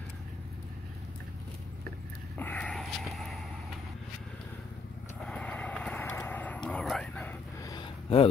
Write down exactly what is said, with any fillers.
All right. That